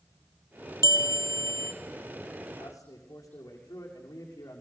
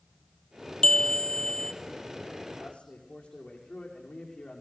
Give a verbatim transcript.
They force their way through it and reappear on